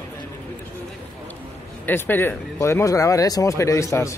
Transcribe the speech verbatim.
Es peri- Podemos grabar, ¿eh? Somos periodistas.